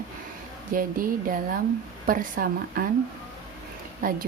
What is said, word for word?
Jadi dalam persamaan laju